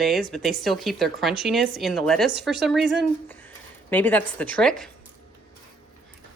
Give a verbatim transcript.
days, but they still keep their crunchiness in the lettuce for some reason. Maybe that's the trick.